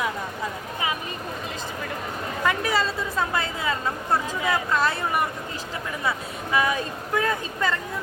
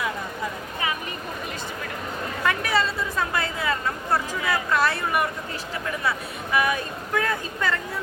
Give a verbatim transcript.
Family കൂടുതൽ ഇഷ്ടപ്പെടും. പണ്ട് കാലത്തൊരു സംഭവം കാരണം കുറച്ചുകൂടെ പ്രായമുള്ളവർക്കൊക്കെ ഇഷ്ടപ്പെടുന്ന ഇപ്പോഴും ഇപ്പം ഇറങ്ങുന്ന